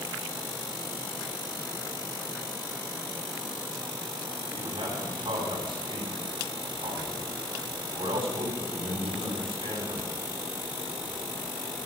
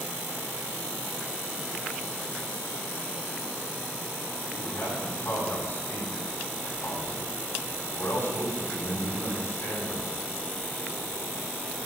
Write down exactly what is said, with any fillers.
Or else folks can then misunderstand them.